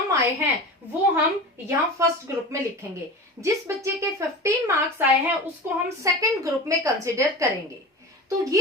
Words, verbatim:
हम आए हैं वो हम यहाँ फर्स्ट ग्रुप में लिखेंगे। जिस बच्चे के पंद्रह मार्क्स आए हैं उसको हम सेकंड ग्रुप में कंसिडर करेंगे। तो ये